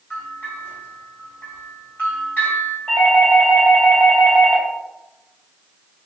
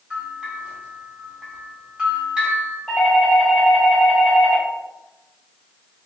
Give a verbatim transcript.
(no speech)